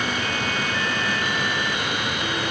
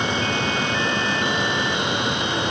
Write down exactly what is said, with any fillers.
(no speech)